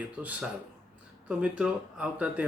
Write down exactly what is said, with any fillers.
તો સારું. તો મિત્રો આવતા